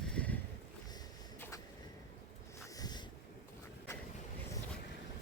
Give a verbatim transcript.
(no speech)